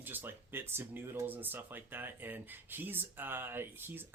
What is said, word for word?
just like bits of noodles and stuff like that. And he's uh, he's